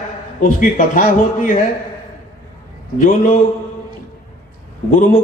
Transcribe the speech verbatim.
उसकी कथा होती है। जो लोग गुरुमुख